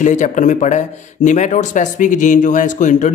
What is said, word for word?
पिछले चैप्टर में पढ़ा है। निमेटोड स्पेसिफिक जीन जो है इसको इंट्रोड्यूस